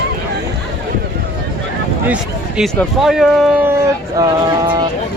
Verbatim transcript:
East, Easter fired. Uh,